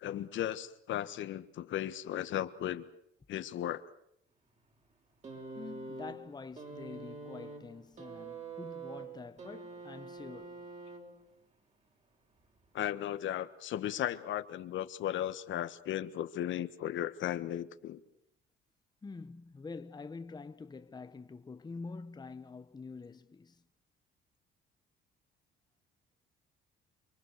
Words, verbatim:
am just passing to praise myself with his work. That voice daily quite tense and put what the effort, I'm sure. I have no doubt. So beside art and books, what else has been fulfilling for your time lately? Hmm. Well, I've been trying to get back into cooking more, trying out new recipes.